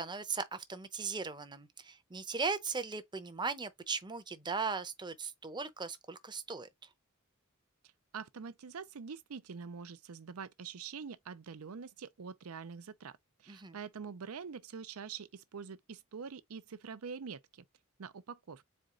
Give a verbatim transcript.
становится автоматизированным, не теряется ли понимание, почему еда стоит столько, сколько стоит? Автоматизация действительно может создавать ощущение отдаленности от реальных затрат. Мгм. Поэтому бренды все чаще используют истории и цифровые метки на упаковке.